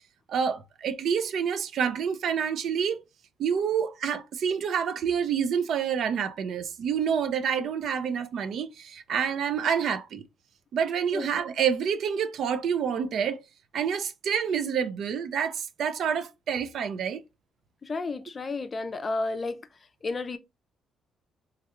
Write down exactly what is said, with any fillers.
uh, at least when you're struggling financially, you ha- seem to have a clear reason for your unhappiness. You know that I don't have enough money and I'm unhappy. But when you have everything you thought you wanted and you're still miserable, that's that's sort of terrifying, right? Right, right. And uh, like in a